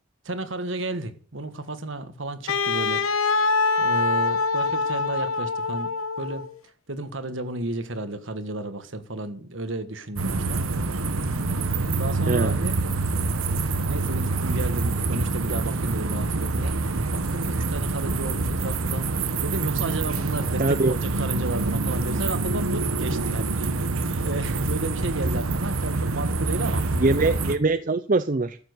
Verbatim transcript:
Bir tane karınca geldi. Bunun kafasına falan çıktı böyle. Ee, Böyle bir tane daha yaklaştı falan. Böyle dedim karınca bunu yiyecek herhalde. Karıncalara bak sen falan öyle düşündüm işte arkadaşlar. Daha sonra He. abi neyse gittim geldim. Dönüşte bir daha bakayım dedim rahatsızlıkla. Baktım ki üç tane karınca olmuş etrafında. Dedim yoksa acaba bunlar destek Hadi. olacak karıncalar mı falan dersen aklımdan bu geçti yani. Ee, böyle bir şey geldi aklıma. Tabii çok mantıklı değil ama. Yeme yemeye çalışmasınlar.